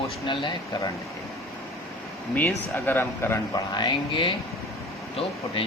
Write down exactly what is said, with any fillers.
Proportional है current के। Means अगर हम करंट बढ़ाएंगे तो पोटेंशियल